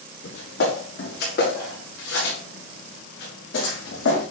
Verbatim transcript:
(no speech)